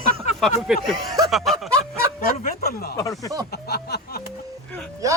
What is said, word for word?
바로 뱉었나? 바로 뱉었나? 바로 뱉었나? 야!